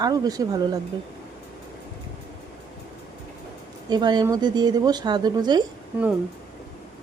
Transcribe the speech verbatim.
আরও বেশি ভালো লাগবে। এবার এর মধ্যে দিয়ে দেবো স্বাদ অনুযায়ী নুন।